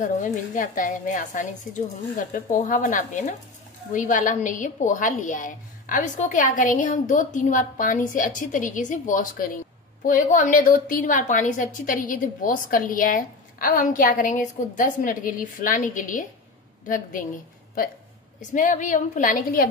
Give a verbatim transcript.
घरों में मिल जाता है हमें आसानी से, जो हम घर पे पोहा बनाते हैं ना, वही वाला हमने ये पोहा लिया है। अब इसको क्या करेंगे, हम दो तीन बार पानी से अच्छी तरीके से वॉश करेंगे। पोहे को हमने दो तीन बार पानी से अच्छी तरीके से वॉश कर लिया है। अब हम क्या करेंगे, इसको दस मिनट के लिए फुलाने के लिए रख देंगे। पर इसमें अभी हम फुलाने के लिए